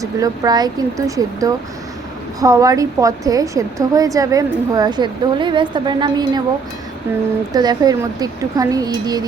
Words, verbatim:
মাছগুলো প্রায় কিন্তু সেদ্ধ হওয়ারই পথে, সেদ্ধ হয়ে যাবে, সেদ্ধ হলেই ব্যাস তারপরে নামিয়ে নেব। তো দেখো এর মধ্যে একটুখানি ই দিয়ে